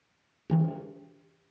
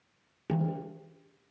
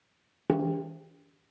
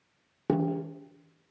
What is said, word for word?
(no speech)